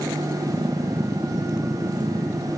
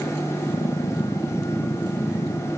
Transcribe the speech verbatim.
(no speech)